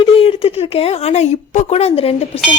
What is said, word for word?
Video எடுத்துட்டு இருக்கேன். ஆனா இப்ப கூட அந்த ரெண்டு பர்சன்ட்